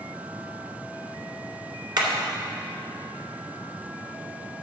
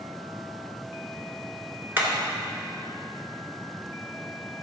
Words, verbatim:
(no speech)